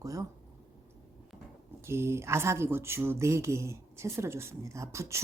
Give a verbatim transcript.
고요. 이게 아삭이 고추 네 개 채 썰어줬습니다. 부추